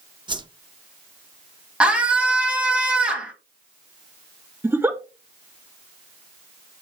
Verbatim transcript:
(no speech)